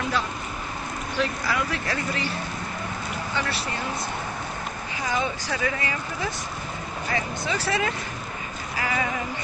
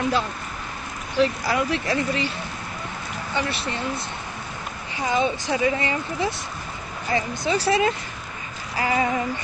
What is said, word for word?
I'm done. Like, I don't think anybody understands how excited I am for this. I am so excited, and